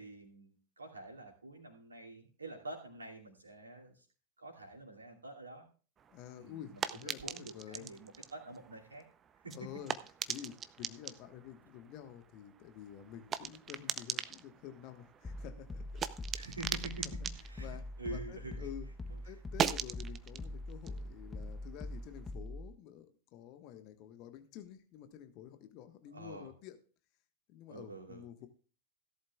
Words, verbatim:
Thì có thể là cuối năm nay, ý là Tết năm nay mình sẽ có thể là mình sẽ ăn Tết ở đó. À, ui, thế là cũng tuyệt vời. Một cái Tết ở một nơi khác. Ờ, thế thì mình nghĩ là bạn với mình cũng giống nhau, thì tại vì mình cũng quen thì cũng được hơn năm. và và Tết, ừ, Tết Tết vừa rồi thì mình có một cái cơ hội là thực ra thì trên thành phố có ngoài này có cái gói bánh chưng ấy, nhưng mà trên thành phố thì họ ít gói, họ đi mua nó tiện. Nhưng mà ở vùng